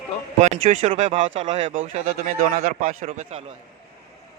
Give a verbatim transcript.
पंचवीसशे रुपये भाव चालू आहे. बघू शकता तुम्ही दोन हजार पाचशे रुपये चालू आहे.